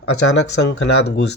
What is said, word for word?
अचानक शंखनाद गूंजता